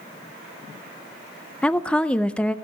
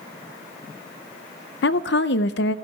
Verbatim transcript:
I will call you if there